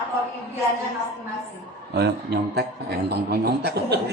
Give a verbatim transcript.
atau impiannya masing-masing. Oh, nyontek, ganteng kok nyontek.